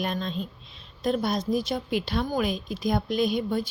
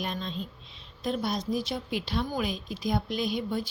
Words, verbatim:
नाही, तर भाजणीच्या पिठामुळे इथे आपले हे भजी